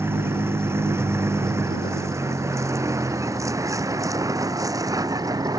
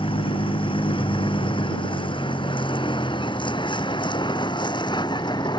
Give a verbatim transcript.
(no speech)